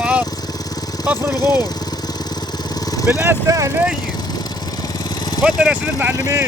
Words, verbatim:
كفر الغور بالأسة أهلية. اتفضل يا سيد المعلمين.